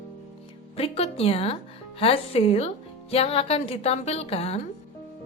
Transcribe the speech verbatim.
Berikutnya, hasil yang akan ditampilkan